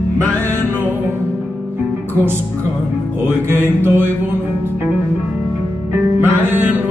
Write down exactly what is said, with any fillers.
Mä en oo koskaan oikein toivonut. Mä en